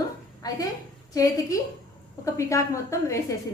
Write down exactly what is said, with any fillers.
అయితే చేతికి ఒక పికాక్ మొత్తం వేసేసింది.